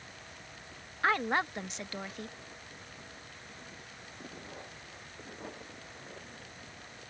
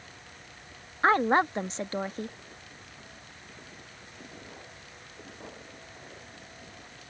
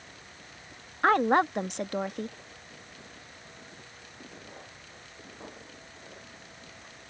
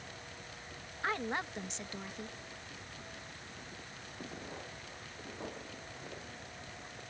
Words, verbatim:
I love them, said Dorothy.